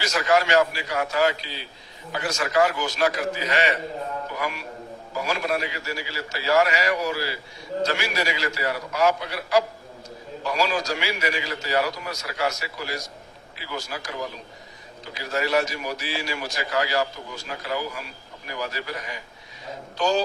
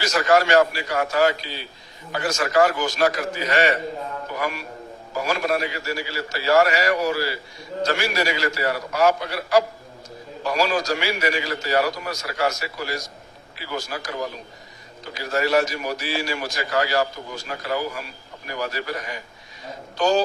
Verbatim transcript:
सरकार में आपने कहा था कि अगर सरकार घोषणा करती है तो हम भवन बनाने के देने के लिए तैयार हैं और जमीन देने के लिए तैयार है। तो आप अगर अब भवन और जमीन देने के लिए तैयार हो तो मैं सरकार से कॉलेज की घोषणा करवा लूं। तो गिरधारी लाल जी मोदी ने मुझसे कहा कि आप तो घोषणा कराओ, हम अपने वादे पर हैं। तो